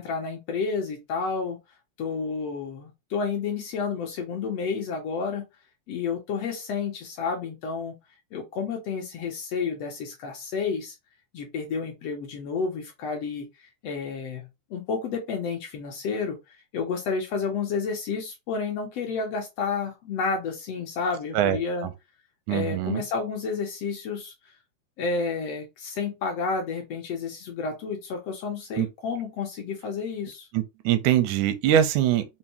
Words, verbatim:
entrar na empresa e tal, tô tô ainda iniciando meu segundo mês agora, e eu tô recente, sabe. Então, eu como eu tenho esse receio dessa escassez, de perder o emprego de novo e ficar ali, eh, um pouco dependente financeiro, eu gostaria de fazer alguns exercícios, porém não queria gastar nada, assim, sabe. Eu queria, Certo. eh, Uhum. começar alguns exercícios, eh, sem pagar, de repente exercício gratuito, só que eu só não sei En como conseguir fazer isso. en entendi. E assim